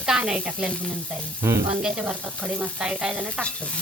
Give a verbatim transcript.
का नाही टाकल्याने म्हणून ताई वांग्याच्या भरतात खडे मसाले काय झालं टाकतो